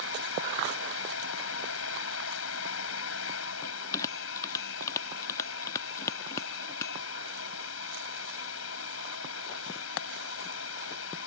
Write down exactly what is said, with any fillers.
(no speech)